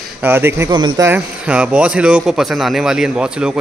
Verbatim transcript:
देखने को मिलता है। बहुत से लोगों को पसंद आने वाली है, बहुत से लोगों को